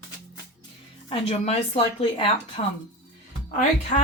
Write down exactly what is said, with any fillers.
and your most likely outcome. Okay.